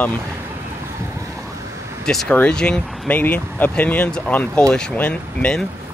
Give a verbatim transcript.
um, discouraging, maybe, opinions on Polish win- men.